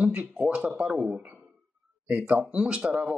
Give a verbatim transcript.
um de costa para o outro. Então, um estará